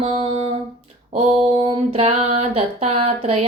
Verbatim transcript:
ओम त्रा दत्तात्रय